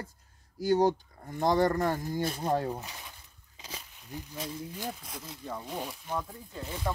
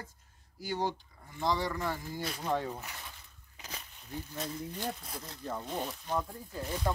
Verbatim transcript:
И вот, наверное, не знаю, видно или нет, друзья. Вот, смотрите, это